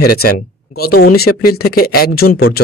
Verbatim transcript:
হেরেছেন। গত উনিশ এপ্রিল থেকে এক জুন পর্যন্ত